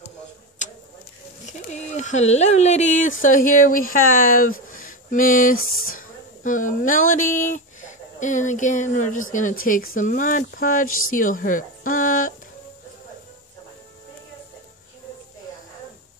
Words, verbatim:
Okay, hello ladies. So here we have Miss uh, Melody, and again we're just gonna take some Mod Podge, seal her up.